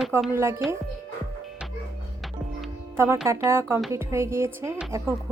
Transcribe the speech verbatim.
কম লাগে। তো আমার কাটা কমপ্লিট হয়ে গিয়েছে। এখন